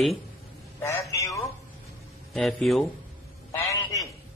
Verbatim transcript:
F U F U N D